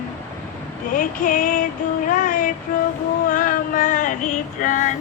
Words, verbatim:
দেখে দুরায় প্রভু আমারি প্রাণ।